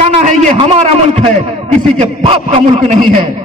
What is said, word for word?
है ये हमारा मुल्क है, किसी के बाप का मुल्क नहीं है।